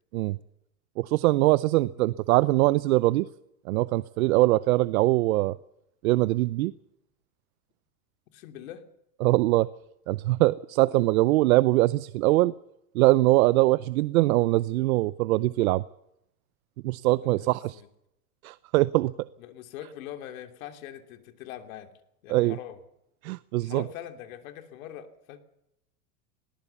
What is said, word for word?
إمم. وخصوصًا إن هو أساسًا أنت أنت عارف إن هو نزل الرديف، يعني هو كان في الفريق الأول وبعد كده رجّعوه ريال مدريد بيه. أقسم بالله! آه والله، يعني هو ساعة لمّا جابوه لعبوا بيه أساسي في الأول، لقوا إن هو أداؤه وِحِش جدًا، قاموا منزّلينه في الرديف يلعب. مستواك ما يا نهار يصحّش. أسود! أيوه والله. م مستواك اللي هو ما ما ينفعش يعني ت ت تلعب معانا، يعني أيوه، حرام. حرام بالضبط. فعلًا، ده أنا فاكر في مرّة فاك